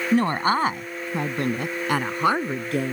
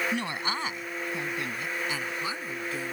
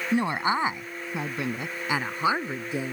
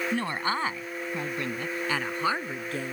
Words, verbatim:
Nor I, cried Brenda, at a Harvard game.